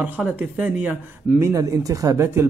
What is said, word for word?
المرحلة الثانية من الانتخابات